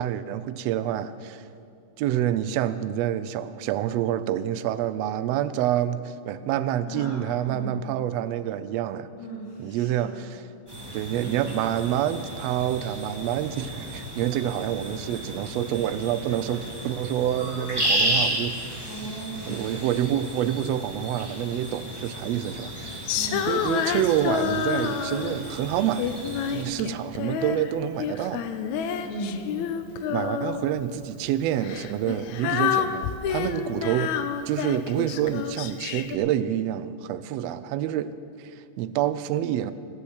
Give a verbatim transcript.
人会切的话，就是你像你在小小红书或者抖音刷到慢慢炸，不慢慢浸它，慢慢泡它那个一样的，你就是要，对，你你要慢慢泡它，慢慢浸，因为这个好像我们是只能说中文是吧？不能说不能说那个那个广东话，我就我我就不我就不说广东话了，反正你也懂是啥意思是吧？这个脆肉丸子在深圳很好买，市场什么都都能买得到。买完回来你自己切片什么的也比较简单，它那个骨头就是不会说你像你切别的鱼一样很复杂，它就是你刀锋利一样。